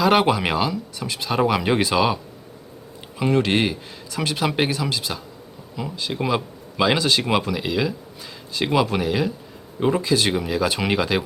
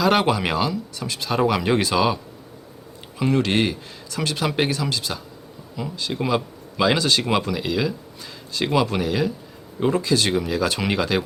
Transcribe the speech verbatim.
삼십사라고 하면 삼십사라고 하면 여기서 확률이 삼십삼 빼기 삼십사 어? 시그마 마이너스 시그마 분의 일 시그마 분의 일 요렇게 지금 얘가 정리가 되고,